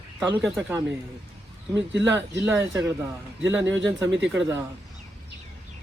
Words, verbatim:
तालुक्याचं काम आहे, तुम्ही जिल्हा जिल्हा याच्याकडे जा, जिल्हा नियोजन समितीकडे जा.